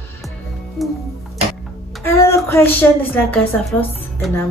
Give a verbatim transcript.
Another question is like, guys, I've lost a number.